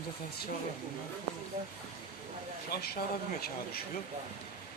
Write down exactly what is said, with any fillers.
Festivale. Şu aşağıda bir mekan düşüyor.